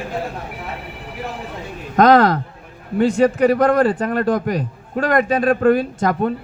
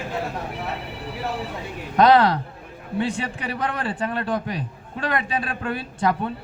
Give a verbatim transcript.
हा मी शेतकरी बरोबर आहे, चांगला टॉप आहे. कुठं भेटते रे प्रवीण छापून?